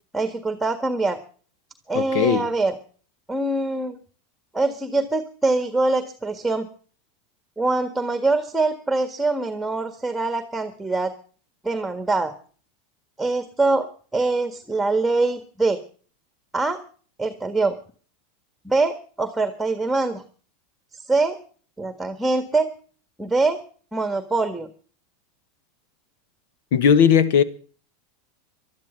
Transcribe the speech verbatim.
La dificultad va a cambiar. Ok, Eh, a ver, mm, a ver si yo te, te digo la expresión, cuanto mayor sea el precio, menor será la cantidad demandada. Esto es la ley de A, el talión; B, oferta y demanda; C, la tangente; D, monopolio. yo diría que